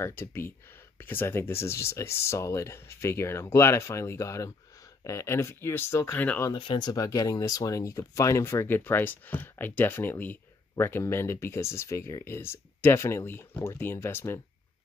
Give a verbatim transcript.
hard to beat, because I think this is just a solid figure, and I'm glad I finally got him. And if you're still kind of on the fence about getting this one and you could find him for a good price, I definitely recommend it, because this figure is definitely worth the investment.